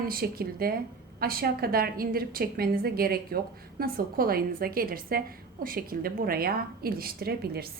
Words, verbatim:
Aynı şekilde aşağı kadar indirip çekmenize gerek yok. Nasıl kolayınıza gelirse o şekilde buraya iliştirebilirsiniz.